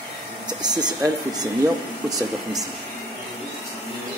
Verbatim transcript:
تأسس ألف وتسعمية وتسعة وخمسين.